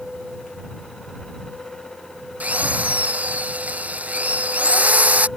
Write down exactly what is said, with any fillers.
(no speech)